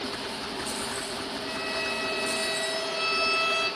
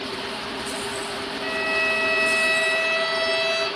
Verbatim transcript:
(no speech)